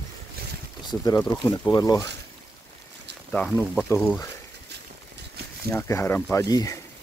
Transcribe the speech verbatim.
To se teda trochu nepovedlo. Táhnu v batohu nějaké harampádí.